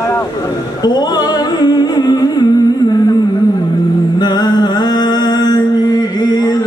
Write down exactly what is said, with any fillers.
والنهار